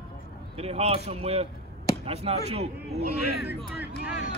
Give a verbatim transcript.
Hit it hard somewhere. That's not you. Ooh.